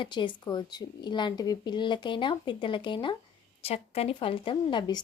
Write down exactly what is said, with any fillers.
చేసుకోవచ్చు. ఇలాంటివి పిల్లలకైనా పెద్దలకైనా చక్కని ఫలితం లభిస్తుంది.